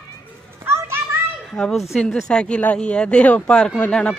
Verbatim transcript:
अब उस दिन साइकिल आई है देव पार्क में लाना